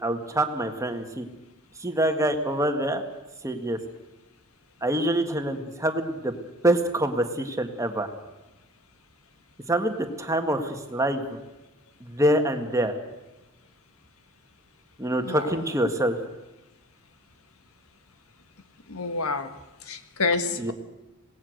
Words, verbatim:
I will chat my friend and see, see that guy over there? Say yes. I usually tell him he's having the best conversation ever. He's having the time of his life there and there. You know, talking to yourself. Wow. Chris. Yeah.